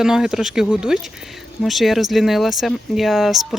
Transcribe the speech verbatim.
Ноги трошки гудуть, тому що я розлінилася. Я спорт